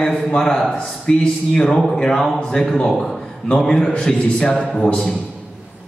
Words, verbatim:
Марат с песней «Rock Around the Clock» номер шестьдесят восемь.